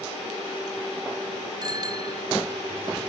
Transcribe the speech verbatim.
(no speech)